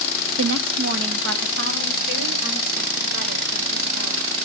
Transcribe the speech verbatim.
The next morning brought the fowler's very unexpected letter from Isabella.